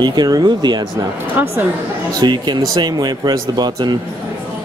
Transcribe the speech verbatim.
You can remove the ads now. Awesome. So you can the same way press the button